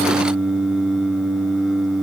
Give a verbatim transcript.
(no speech)